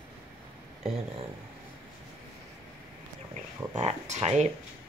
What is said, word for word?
And then I'm going to pull that tight.